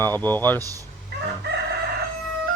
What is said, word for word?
mga kabokals.